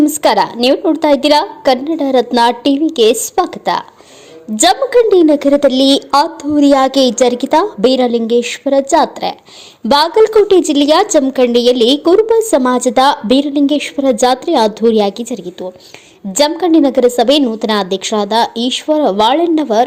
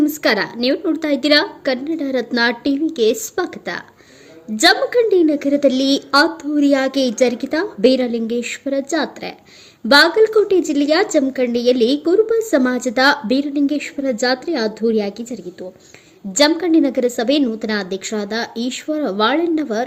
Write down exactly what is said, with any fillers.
ನಮಸ್ಕಾರ, ನೀವು ನೋಡ್ತಾ ಇದ್ದೀರಾ ಕನ್ನಡ ರತ್ನ ಟಿವಿಗೆ ಸ್ವಾಗತ. ಜಮಖಂಡಿ ನಗರದಲ್ಲಿ ಅದ್ದೂರಿಯಾಗಿ ಜರುಗಿದ ಬೀರಲಿಂಗೇಶ್ವರ ಜಾತ್ರೆ. ಬಾಗಲಕೋಟೆ ಜಿಲ್ಲೆಯ ಜಮಖಂಡಿಯಲ್ಲಿ ಕುರುಬ ಸಮಾಜದ ಬೀರಲಿಂಗೇಶ್ವರ ಜಾತ್ರೆ ಅದ್ದೂರಿಯಾಗಿ ಜರುಗಿತು. ಜಮಖಂಡಿ ನಗರಸಭೆ ನೂತನ ಅಧ್ಯಕ್ಷರಾದ ಈಶ್ವರ ವಾಳಣ್ಣವರ್